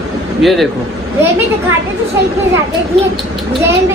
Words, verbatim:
ये देखो, दिखाते तो सही पे जाते थे।